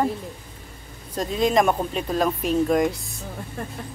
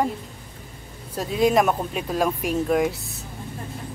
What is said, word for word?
So, dili na makumpleto lang fingers.